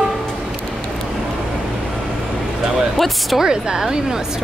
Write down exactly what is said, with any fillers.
That way. What store is that? I don't even know what store.